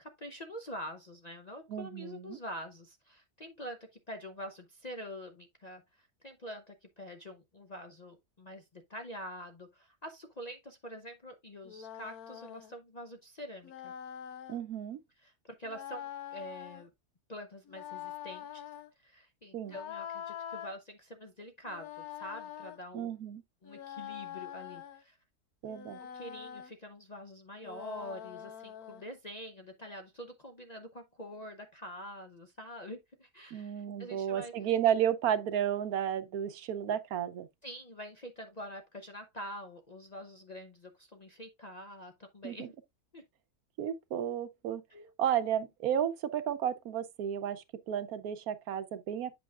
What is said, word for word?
capricho nos vasos, né, eu não economizo nos Uhum. vasos. Tem planta que pede um vaso de cerâmica, tem planta que pede um um vaso mais detalhado. As suculentas, por exemplo, e os cactos, elas La são vaso de cerâmica. La Uhum. Porque elas são, eh, La plantas mais resistentes, La então Sim. eu acredito que o vaso tem que ser mais delicado, sabe, pra dar um Uhum. um equilíbrio ali. La O Verdade. coqueirinho La fica nos vasos maiores, assim, com La desenho detalhado, tudo combinando com a cor da casa, sabe. Hum, A gente boa, vai seguindo ali o padrão da do estilo da casa. Sim, vai enfeitando agora na época de Natal, os vasos grandes eu costumo enfeitar também. Que fofo. Olha, eu super concordo com você, eu acho que planta deixa a casa bem